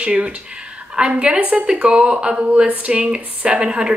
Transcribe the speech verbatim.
shoot. I'm gonna set the goal of listing seven hundred